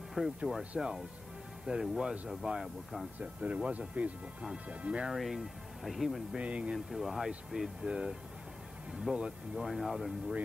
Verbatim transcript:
prove to ourselves that it was a viable concept, that it was a feasible concept. Marrying a human being into a high-speed uh, bullet and going out and re